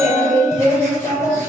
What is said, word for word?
(no speech)